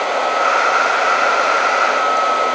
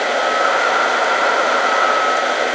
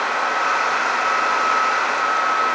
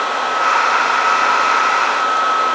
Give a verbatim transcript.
(no speech)